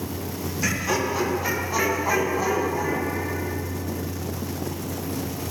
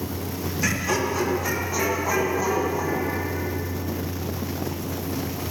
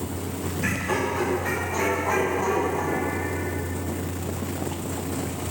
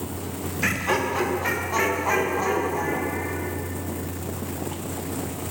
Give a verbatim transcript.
(no speech)